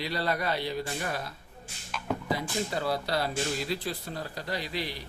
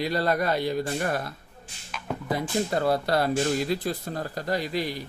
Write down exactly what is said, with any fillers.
నీళ్ళలాగా అయ్యే విధంగా దంచిన తర్వాత మీరు ఇది చూస్తున్నారు కదా, ఇది